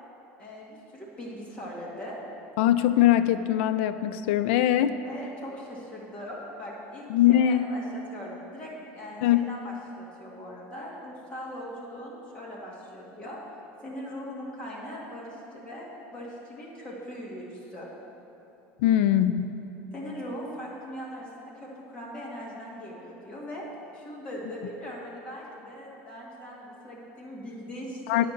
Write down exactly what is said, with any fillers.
Eee, bir sürü bilgi söyledi. Aa, çok merak ettim. Ben de yapmak istiyorum. Ee, Ve çok şaşırdım. Bak ilkini ne? başlatıyorum. Direkt e, Heh. şeyden başlatıyor bu arada. Ruhsal yolculuğun şöyle başlıyor diyor. Senin ruhunun kaynağı barışçı ve barışçı bir köprü yürüyücüsü. Hmm. Senin ruhun farklı dünyalar arasında köprü kuran bir enerjiden geliyor diyor ve şunu da, da bilmiyorum hani belki de daha önceden Mısır'a gittiğimi bildiği için